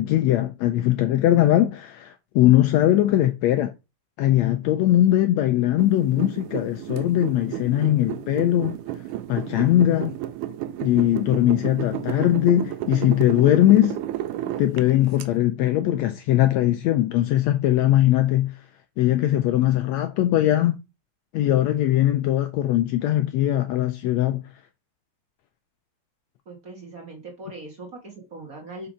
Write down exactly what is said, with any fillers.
que ya a disfrutar del carnaval, uno sabe lo que le espera. Allá todo el mundo es bailando, música, desorden, maicenas en el pelo, pachanga y dormirse hasta tarde. Y si te duermes, te pueden cortar el pelo porque así es la tradición. Entonces esas peladas, imagínate, ellas que se fueron hace rato para allá y ahora que vienen todas corronchitas aquí a, a la ciudad. Pues precisamente por eso, para que se pongan al